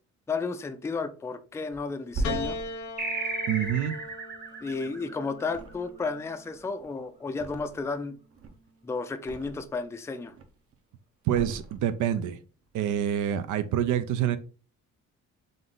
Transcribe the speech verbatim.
darle un sentido al porqué, ¿no? Del diseño. Ujú. Y, y como tal, ¿tú planeas eso o, o ya nomás te dan los requerimientos para el diseño? Pues depende. Eh, hay proyectos en el